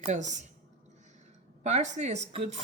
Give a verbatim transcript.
because parsley is good